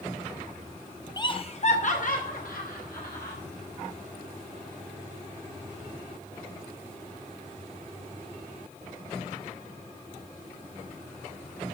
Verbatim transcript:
(no speech)